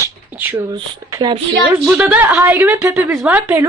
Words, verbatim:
içiyoruz. Krem sürüyoruz. Burada da Hayri ve Pepe'miz var. Pelu